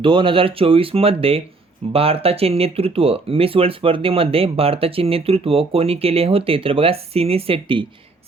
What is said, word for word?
दोन हजार चोवीसमध्ये भारताचे नेतृत्व मिस वर्ल्ड स्पर्धेमध्ये भारताचे नेतृत्व कोणी केले होते? तर बघा सिनी शेट्टी